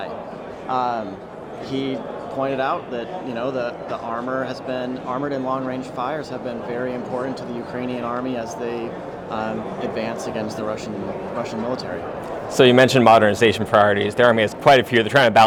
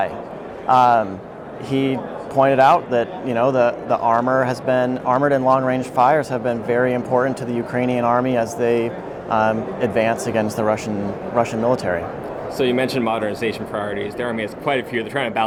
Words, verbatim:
Um, he pointed out that you know the the armor has been armored and long-range fires have been very important to the Ukrainian army as they um, advance against the Russian Russian military. So you mentioned modernization priorities. The Army has quite a few. They're trying to balance